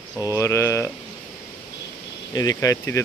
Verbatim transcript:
और ये देखा इतनी